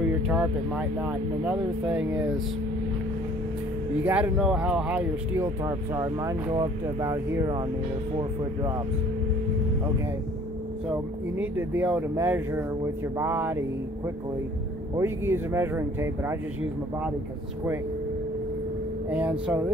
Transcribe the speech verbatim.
your tarp, it might not. And another thing is, you got to know how high your steel tarps are. Mine go up to about here on me. They're four foot drops. Okay, so you need to be able to measure with your body quickly, or you can use a measuring tape, but I just use my body because it's quick. And so